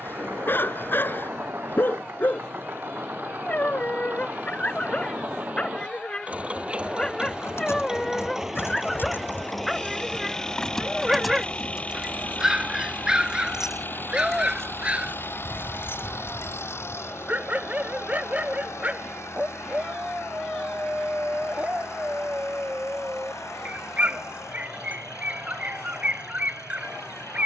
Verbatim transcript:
(no speech)